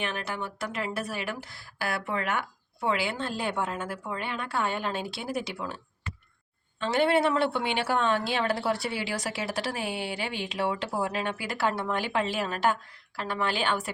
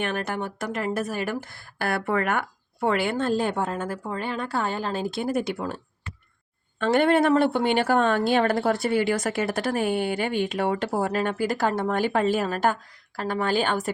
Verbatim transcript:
ഞാനേട്ടാ മൊത്തം രണ്ട് സൈഡും പുഴ പുഴയെന്നല്ലേ പറയണത്, പുഴയാണോ കായലാണ്, എനിക്ക് തന്നെ തെറ്റിപ്പോണ്. അങ്ങനെ പിന്നെ നമ്മൾ ഉപ്പുമീനൊക്കെ വാങ്ങി അവിടെ നിന്ന് കുറച്ച് വീഡിയോസൊക്കെ എടുത്തിട്ട് നേരെ വീട്ടിലോട്ട് പോരണേണ്. അപ്പോൾ ഇത് കണ്ണമാലി പള്ളിയാണ് കേട്ടോ. കണ്ണമാലി ഔസേ